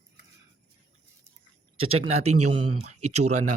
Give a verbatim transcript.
Che-check natin yung itsura ng